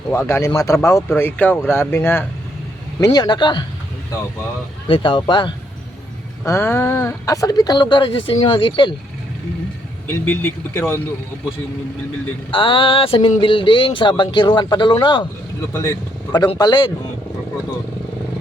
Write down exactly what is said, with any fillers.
Wa gani mga trabaho pero ikaw grabe nga. Minyo na ka. Litaw pa. Litaw pa. Ah, asa bitang lugar dito sa inyo Hagipil? Bilbuilding Bangkiruan ubos yung building. Ah, sa main building sa Bangkiruan padulong no. Padong Palid. Padong Palid. Oh,